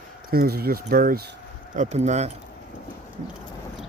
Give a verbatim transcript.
Those are just birds up in that.